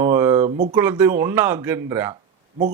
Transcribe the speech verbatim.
முக்குளத்தையும் ஒன்னாக்குன்றான்.